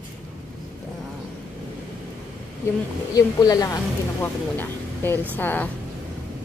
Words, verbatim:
Uh, yung, yung pula lang ang kinukuha ko muna. Dahil sa